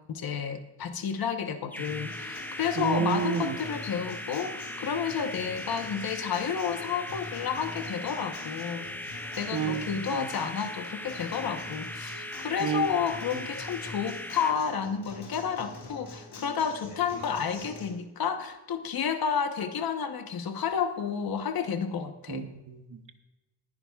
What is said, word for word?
인제 같이 일을 하게 되거든. 그래서 많은 음. 것들을 배우고 그러면서 내가 굉장히 자유로운 사고를 하게 되더라고. 내가 그렇게 음. 의도하지 않아도 그렇게 되더라고. 음. 그래서 '그런 게 참 좋다.'라는 거를 깨달았고 그러다가 좋다는 걸 알게 되니까 또 기회가 되기만 하면 계속 하려고 하게 되는 것 같아. 음.